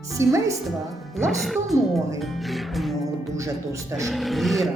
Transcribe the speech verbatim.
Сімейства ластоноги. У нього дуже товста шкіра,